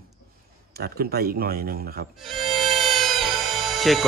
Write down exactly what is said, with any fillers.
ตัดขึ้นไปอีกหน่อยหนึ่งนะครับเช็ค